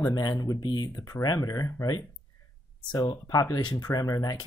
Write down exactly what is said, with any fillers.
the men would be the parameter, right? So a population parameter in that